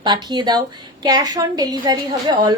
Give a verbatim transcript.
পাঠিয়ে দাও। Cash on delivery হবে অল